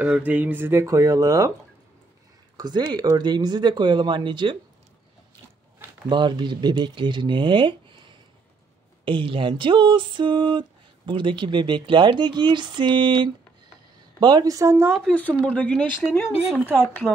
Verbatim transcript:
Ördeğimizi de koyalım. Kuzey, ördeğimizi de koyalım anneciğim. Barbie bebeklerine eğlence olsun. Buradaki bebekler de girsin. Barbie sen ne yapıyorsun burada? Güneşleniyor musun tatlım?